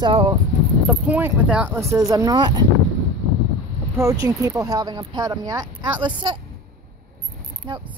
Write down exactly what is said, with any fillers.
So the point with Atlas is I'm not approaching people having them pet them yet. Atlas, sit. Nope.